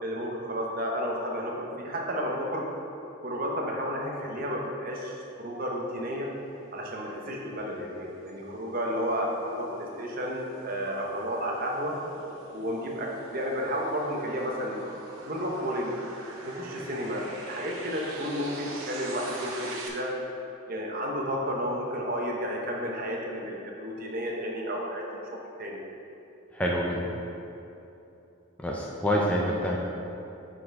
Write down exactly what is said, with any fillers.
آآ ممكن خلاص ده أنا وأصحابي هنخرج فيه، حتى لمّا بنخرج خروجاتنا بنحاول إن إحنا نخلّيها ما تبقاش خروجة روتينية علشان ما نحسّش بالملل يعني، يعني خروجة اللي هو نروح بلاي ستيشن آآ أو نقعد على القهوة ونجيب أكل، يعني بنحاول برضه نخلّيها مثلًا بنروح bowling نخش سينما، حاجات كده تكون ممكن تخلّي الواحد يخرج كده يعني عنده طاقة إن هو ممكن آه يرجع يكمّل حياته ال الروتينية تاني أو حياة الشغل تاني. حلو جدًا. بس كويس يعني أنت بتعمل ده.